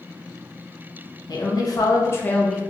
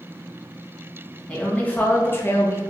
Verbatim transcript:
They only followed the trail week